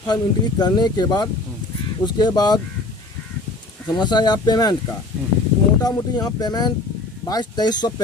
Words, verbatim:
File entry करने के बाद उसके बाद समस्या है पेमेंट का। मोटा मोटी यहाँ पेमेंट बाईस तेईस सौ